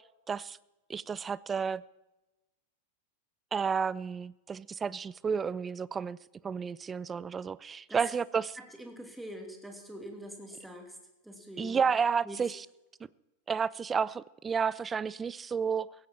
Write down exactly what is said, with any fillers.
dass ich das hätte ähm, dass ich das hätte schon früher irgendwie so kommenz kommunizieren sollen oder so. Ich weiß Das nicht, ob das hat ihm gefehlt, dass du ihm das nicht sagst, dass du ihm ja, er hat sich gibst. er hat sich auch, ja, wahrscheinlich nicht so